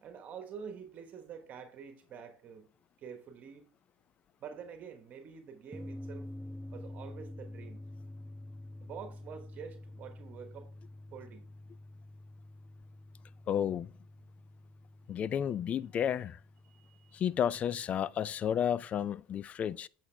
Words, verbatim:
And also he places the cartridge back uh, carefully. But then again, maybe the game itself was always the dream. The box was just what you wake up holding. Oh, getting deep there. He tosses uh, a soda from the fridge.